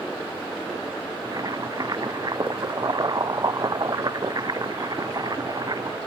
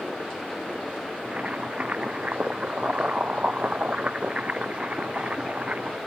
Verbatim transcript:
(no speech)